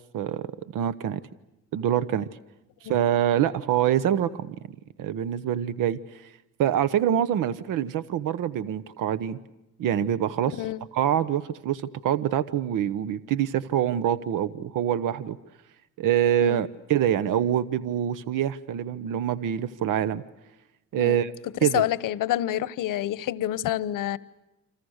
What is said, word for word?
دينار كندي، دولار كندي. فلا فهو يزال رقم يعني بالنسبة اللي جاي. فعلى فكرة معظم على فكرة اللي بيسافروا بره بيبقوا متقاعدين، يعني بيبقى خلاص مم. تقاعد واخد فلوس التقاعد بتاعته وبي- وبيبتدي يسافر هو ومراته أو هو لوحده. مم. آه كده يعني، أو بيبقوا سياح غالبا اللي هم بيلفوا العالم. آه مم. كنت لسه كده. اقول لك يعني بدل ما يروح ي- يحج مثلا